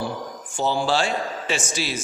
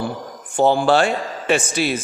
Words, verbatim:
formed by testes.